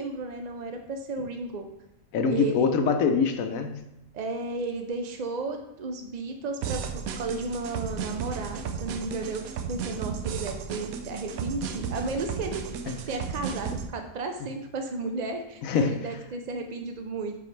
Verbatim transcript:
lembro, né? Não era pra ser o Ringo. Era um gui- outro Ele, baterista, né? é, ele deixou os Beatles pra, por causa de uma namorada. Se eu não me engano, eu fico pensando, nossa, ele deve ter se arrependido. A menos que ele tenha casado e ficado pra sempre com essa mulher, ele deve ter se arrependido muito.